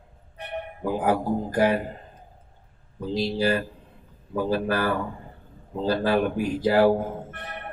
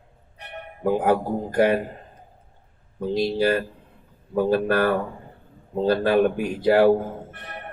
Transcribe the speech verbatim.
mengagungkan, mengingat, mengenal, mengenal lebih jauh